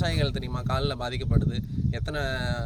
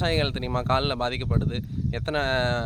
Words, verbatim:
விவசாயிகள் தெரியுமா காலில் பாதிக்கப்படுது, எத்தனை